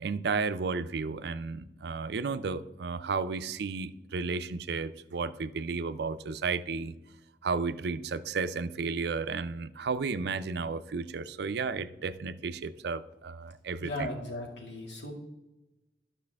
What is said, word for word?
entire worldview, and uh, you know the uh, how we see relationships, what we believe about society, how we treat success and failure, and how we imagine our future. So yeah, it definitely shapes up uh, Yeah, everything. exactly. So